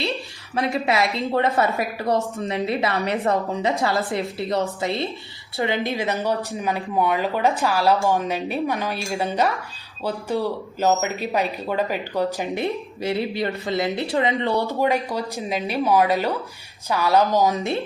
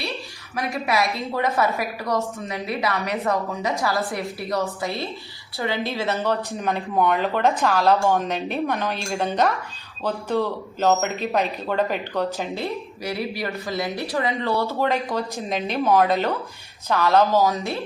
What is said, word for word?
మనకి ప్యాకింగ్ కూడా పర్ఫెక్ట్గా వస్తుందండి, డ్యామేజ్ అవ్వకుండా చాలా సేఫ్టీగా వస్తాయి. చూడండి ఈ విధంగా వచ్చింది. మనకి మోడల్ కూడా చాలా బాగుందండి. మనం ఈ విధంగా ఒత్తు లోపలికి పైకి కూడా పెట్టుకోవచ్చండి. వెరీ బ్యూటిఫుల్ అండి. చూడండి లోతు కూడా ఎక్కువ వచ్చిందండి. మోడలు చాలా బాగుంది.